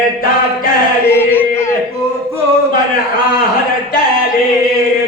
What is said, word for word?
Daddy, Poo Poo, but I had a daddy.